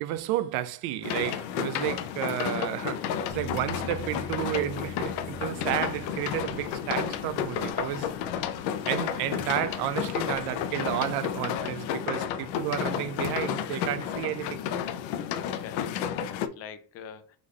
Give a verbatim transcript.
It was so dusty. Like it was like uh, it's like one step into it, into the sand. It created a big sandstorm over it. It was and and that honestly that, that killed all our confidence because people who are running behind they can't see anything. Yeah, like uh,